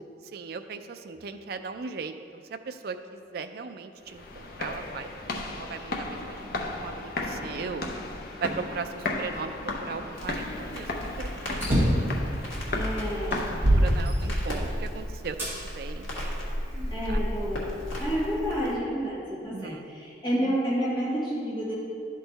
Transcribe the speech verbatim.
Sim, eu penso assim, quem quer dá um jeito. Se a pessoa quiser realmente te encontrar, ela vai. Ela vai mandar mensagem para um amigo seu, vai procurar seu sobrenome, procurar algum parente seu, procura, né, algum encontro. O que aconteceu? Que não sei. É, Ai. é verdade, é verdade, você tá certa. Uhum. É meu é minha meta de vida